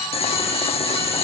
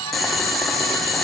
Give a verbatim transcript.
(no speech)